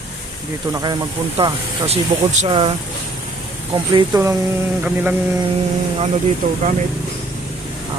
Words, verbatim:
dito na kayo magpunta. Kasi bukod sa kompleto ng kanilang ano dito gamit,